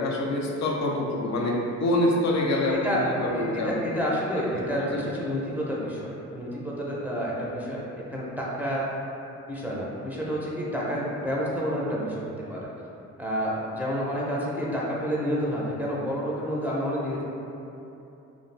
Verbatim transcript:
আসলে স্তর কতটুকু? মানে কোন স্তরে গেলে আপনি এটা মনে এ করবেন যে এটা আমি এটা আসলে এটা হ্যাঁ, জিনিসটা হচ্ছে নৈতিকতার বিষয়। নৈতিকতার আ একটা বিষয়। এখানে টাকার বিষয় না। বিষয়টা হচ্ছে কি টাকা ব্যবস্থাপনার একটা বিষয় হতে পারে। আ যেমন অনেকে আছে কি টাকা পেলে নিহত হয়ে যায়। কেন? বড়লোকের মধ্যে আমি অনেক দেখেছি